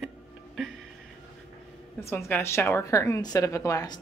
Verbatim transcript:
This one's got a shower curtain instead of a glass